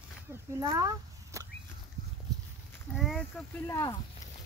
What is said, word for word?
Kapila, ए Kapila.